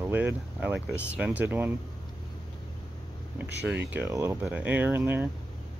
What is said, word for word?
The lid, I like this vented one. Make sure you get a little bit of air in there.